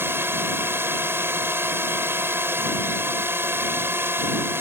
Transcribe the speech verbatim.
(no speech)